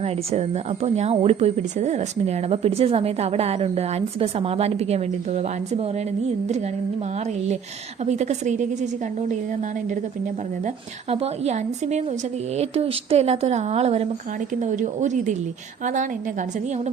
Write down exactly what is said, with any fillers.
അടിച്ചതെന്ന്. അപ്പോൾ ഞാൻ ഓടിപ്പോയി പിടിച്ചത് റസ്മിനെയാണ്. അപ്പോൾ പിടിച്ച സമയത്ത് അവിടെ ആരുണ്ട്, അൻസിബ സമാധാനിപ്പിക്കാൻ വേണ്ടി തോന്നുന്നു. അപ്പോൾ അൻസിബ പറയണത് നീ എന്തിനു കാണിക്കുന്നു, നീ മാറിയില്ലേ. അപ്പോൾ ഇതൊക്കെ ശ്രീരേഖ ചേച്ചി കണ്ടുകൊണ്ടിരുന്നെന്നാണ് എൻ്റെ അടുത്ത് പിന്നെ പറഞ്ഞത്. അപ്പോൾ ഈ അൻസിബയെന്ന് വെച്ചാൽ ഏറ്റവും ഇഷ്ടമില്ലാത്ത ഒരാൾ വരുമ്പോൾ കാണിക്കുന്ന ഒരു ഒരു ഇതില്ലേ, അതാണ് എന്നെ കാണിച്ചത്. നീ അവിടെ